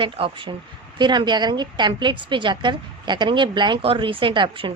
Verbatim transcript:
Option. फिर हम क्या करेंगे टेम्पलेट्स पे जाकर क्या करेंगे ब्लैंक और रीसेंट ऑप्शन